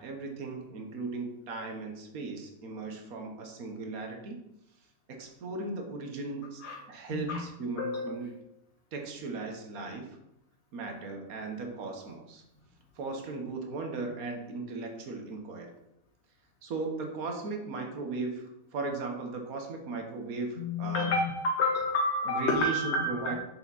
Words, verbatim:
Everything, including time and space, emerged from a singularity. Exploring the origins helps human contextualize life, matter, and the cosmos, fostering both wonder and intellectual inquiry. So, the cosmic microwave, for example, the cosmic microwave uh, radiation provides